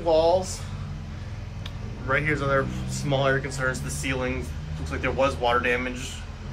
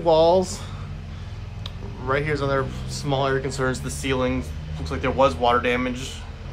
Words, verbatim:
Walls. Right here's another small area concerns. The ceilings looks like there was water damage